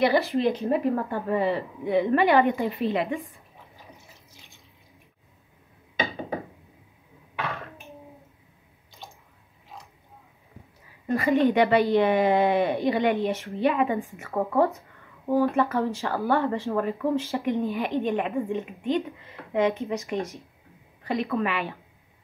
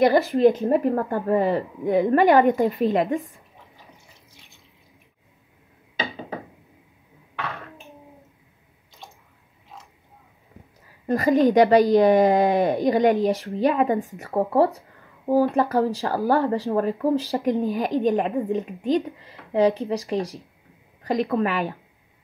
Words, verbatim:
غير شويه الماء بما طاب الماء اللي غادي يطيب فيه العدس. نخليه دابا يغلى ليا شويه، عاد نسد الكوكوط ونتلاقاو ان شاء الله باش نوريكم الشكل النهائي ديال العدس ديال الكديد كيفاش كيجي. خليكم معايا.